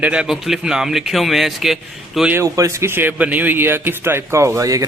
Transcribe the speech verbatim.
मुख्तलिफ नाम लिखे हुए हैं इसके। तो ये ऊपर इसकी शेप बनी हुई है, किस टाइप का होगा ये